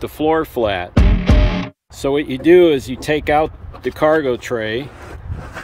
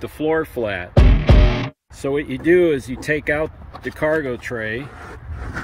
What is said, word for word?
the floor flat. So what you do is you take out the cargo tray,